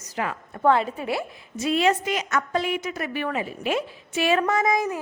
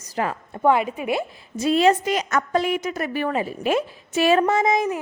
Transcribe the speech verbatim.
Extra. അപ്പോൾ അടുത്തിടെ G S T appellate ട്രിബ്യൂണലിൻ്റെ ചെയർമാനായി